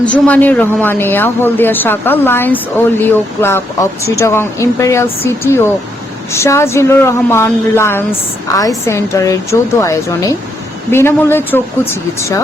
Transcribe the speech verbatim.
আঞ্জুমানের রহমানিয়া হলদিয়া শাখা Lions O Leo club of Chittagong imperial city O শাহজিলুর Rahman Lions I সেন্টারের যৌথ আয়োজনে বিনামূল্যে চক্ষু চিকিৎসা